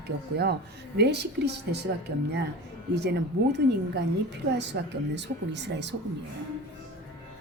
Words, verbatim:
없고요. 왜 시크릿이 될 수밖에 없냐? 이제는 모든 인간이 필요할 수밖에 없는 소금, 이스라엘 소금이에요.